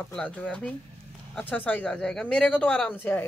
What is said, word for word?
Palazzo है भाई, अच्छा साइज आ जाएगा, मेरे को तो आराम से आएगा।